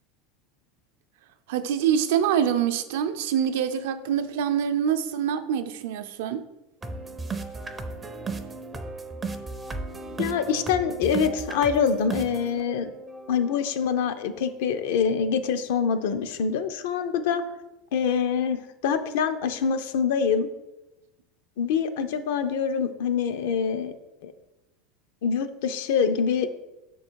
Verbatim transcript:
Hatice işten ayrılmıştın. Şimdi gelecek hakkında planların nasıl? Ne yapmayı düşünüyorsun? Ya işten evet ayrıldım. Ee, hani bu işin bana pek bir e, getirisi olmadığını düşündüm. Şu anda da e, daha plan aşamasındayım. Bir acaba diyorum hani e, yurt dışı gibi